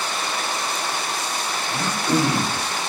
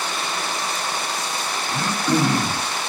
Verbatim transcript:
(no speech)